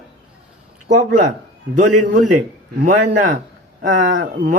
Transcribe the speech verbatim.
কবলা দলিল মূল্যে ময়না